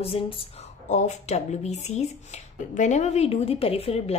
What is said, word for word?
thousands of W B Cs. Whenever we do the peripheral blood